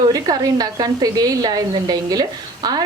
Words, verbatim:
ഒരു കറി ഉണ്ടാക്കാൻ തികയില്ല എന്നുണ്ടെങ്കിൽ ആ